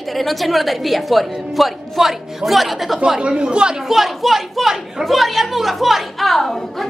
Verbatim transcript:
Non c'è nulla da dire, via, fuori, fuori, fuori, fuori, ho detto fuori, fuori, fuori, fuori, fuori, fuori al muro, fuori! Oh,